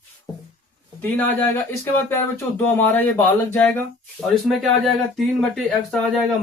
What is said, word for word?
तीन आ जाएगा। इसके बाद प्यारे बच्चों दो हमारा ये बाहर लग जाएगा और इसमें क्या आ जाएगा, तीन बटे एक्स आ जाएगा